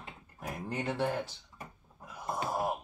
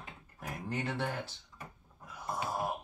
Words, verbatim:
I needed that.